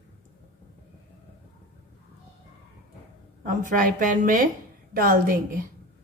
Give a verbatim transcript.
हम fry pan में डाल देंगे।